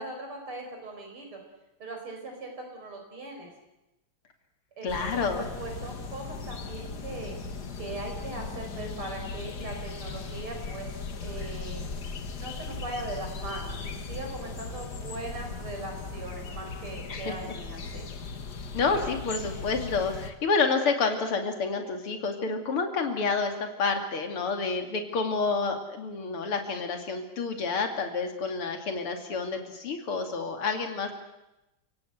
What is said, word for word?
La otra pantalla está tu amiguito, pero a ciencia cierta tú no lo tienes. Claro. Entonces, pues son cosas también que, que hay que hacer ver para que la tecnología pues eh, no se nos vaya de las manos y siga comenzando buenas relaciones más que, que dañarse. No, sí, por supuesto. Y bueno, no sé cuántos años tengan tus hijos, pero ¿cómo ha cambiado esta parte, ¿no? De, de cómo, ¿no? La generación tuya, tal vez con la generación de tus hijos o alguien más